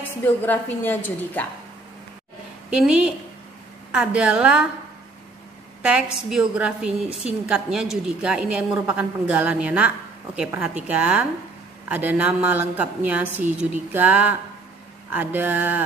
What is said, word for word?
biografinya Judika. Ini adalah teks biografi singkatnya Judika. Ini merupakan penggalan ya nak. Oke, perhatikan. Ada nama lengkapnya si Judika, ada